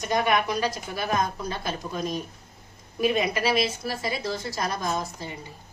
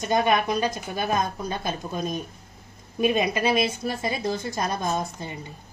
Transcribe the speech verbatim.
పచ్చగా కాకుండా చిక్కగా కాకుండా కలుపుకొని మీరు వెంటనే వేసుకున్నా సరే దోశలు చాలా బాగా వస్తాయండి.